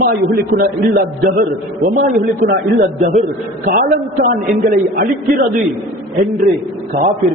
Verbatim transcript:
காலம் தான் எங்களை அழிக்கிறது என்று காபிர்